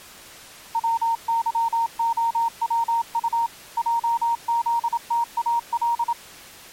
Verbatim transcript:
(no speech)